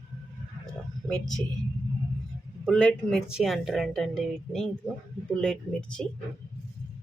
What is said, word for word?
మిర్చి బుల్లెట్ మిర్చి అంటారంటండి వీటిని. ఇదిగో బుల్లెట్ మిర్చి.